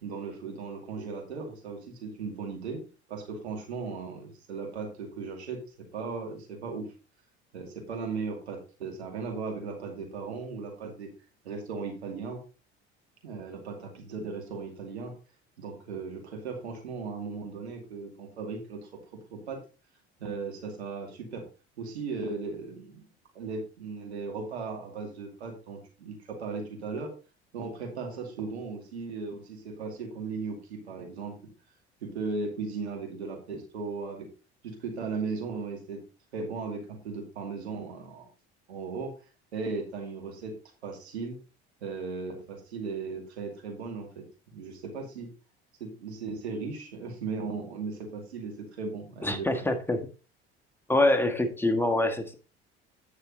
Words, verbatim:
dans le feu dans le congélateur, ça aussi, c'est une bonne idée parce que franchement, heu, c'est la pâte que j'achète, c'est pas c'est pas ouf. Heu, c'est pas la meilleure pâte. Ça a rien à voir avec la pâte des parents ou la pâte des restaurants italiens, heu, la pâte à pizza des restaurants italiens. Donc heu, je préfère franchement à un moment donné que qu'on fabrique notre propre pâte, heu, ça sera super. Aussi, heu, les les les repas à base de pâtes dont tu tu as parlé tout à l'heure, on prépare ça souvent aussi, heu, aussi c'est facile comme les gnocchis par exemple. Tu peux les cuisiner avec de la pesto, avec tout ce que tu as à la maison et c'est très bon avec un peu de parmesan en en haut et tu as une recette facile, heu, facile et très, très bonne en fait. Je sais pas si c'est c'est c'est riche, mais on mais c'est facile et c'est très bon à y réfléchir. Ouais, effectivement, ouais, c'est